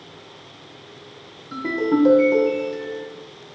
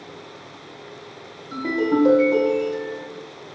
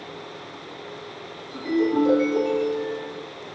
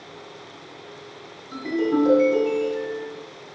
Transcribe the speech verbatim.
(no speech)